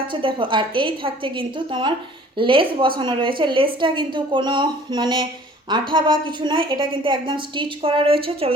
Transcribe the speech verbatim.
আচ্ছা দেখো, আর এই থাকছে কিন্তু তোমার লেস বসানো রয়েছে। লেসটা কিন্তু কোনো মানে আঠা বা কিছু নয়, এটা কিন্তু একদম স্টিচ করা রয়েছে। চলো